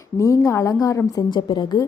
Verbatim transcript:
நீங்கள் அலங்காரம் செஞ்ச பிறகு